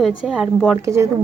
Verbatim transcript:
হয়েছে আর বরকে যেহেতু